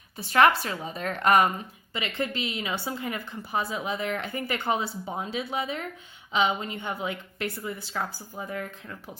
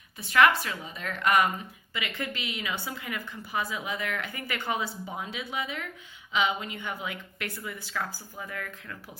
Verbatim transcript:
The straps are leather, um, but it could be, you know, some kind of composite leather. I think they call this bonded leather, uh, when you have like basically the scraps of leather kind of pulled